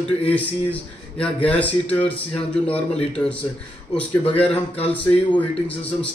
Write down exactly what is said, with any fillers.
ACs या gas heaters या जो नॉर्मल हीटर्स है उसके बगैर हम कल से ही वो हीटिंग सिस्टम